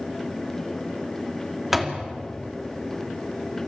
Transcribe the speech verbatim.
(no speech)